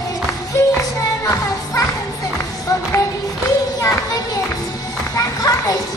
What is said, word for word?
Viel schneller als Sachen sind und wenn die Fliegen ja beginnt, dann komme ich.